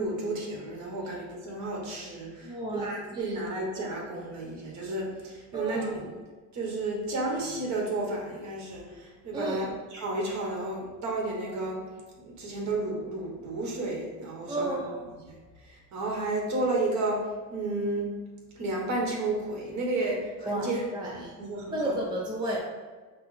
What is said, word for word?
有猪蹄儿，然后我感觉不是很好吃，后哇来自己拿来加工了一下，就是用那种就是江西的做法，应该是就把嗯，它炒一炒，然后倒一点那个之前的卤卤卤水，然后稍微煸嗯，一下，然后还做了一个嗯凉拌秋葵，那个也很哇简单，塞，就是很那个怎好。么做呀？